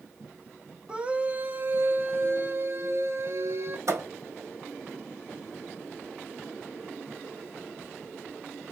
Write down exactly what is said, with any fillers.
(no speech)